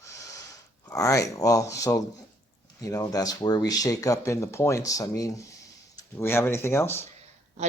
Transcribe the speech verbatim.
All right, well, so, you know, that's where we shake up in the points. I mean, do we have anything else?